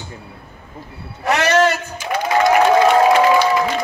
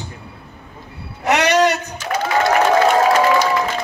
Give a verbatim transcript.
Evet.